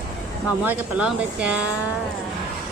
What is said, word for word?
หมอม้อยกับปลาล่องด้วยจ้า